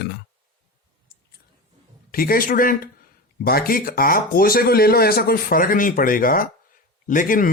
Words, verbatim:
ना। ठीक है स्टूडेंट, बाकी आप कोई से को ले लो, ऐसा कोई फर्क नहीं पड़ेगा, लेकिन